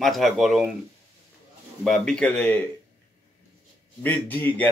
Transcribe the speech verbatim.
মাথা গরম বা বিকেলে বৃদ্ধি